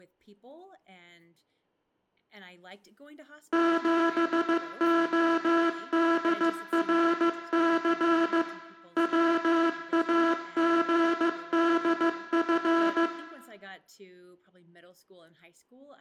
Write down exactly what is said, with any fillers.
with people, and and I liked going to hospitals. To probably middle school and high school,